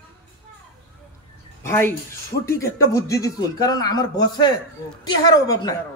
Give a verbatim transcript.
ভাই সঠিক একটা বুদ্ধি দিছুন, কারণ আমার বসে টিহার অভাব নাই।